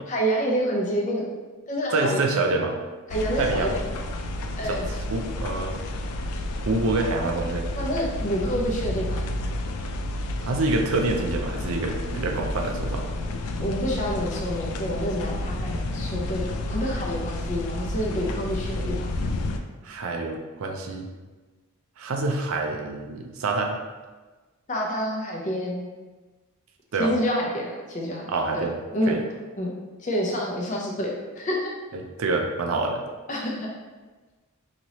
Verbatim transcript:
海洋已经很接近了，但是海再再小一点吗？海洋再太平洋，小一点，小呃，湖呃湖泊跟海洋中间，但是有个不确定，它是一个特定的景点吗？还是一个比较广泛的说法？我不需要你说名字，我就只要大概说对，跟海有关系，然后是有个不确定，海有关系，它是海沙滩，沙滩、海边，其实就对吧？海边了，其实就海边，啊，海边对，可以，嗯嗯，其实你算你算是对的，哎，这个蛮好玩的。